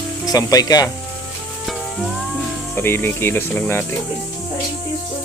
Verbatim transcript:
Sampay ka. Sariling kilos lang natin.